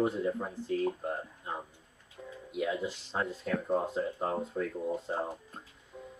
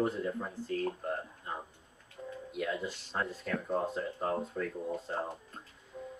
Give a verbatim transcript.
It was a different seed, but um, yeah, I just I just came across it, thought it was pretty cool. So